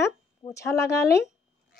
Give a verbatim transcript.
पोछा लगा लें।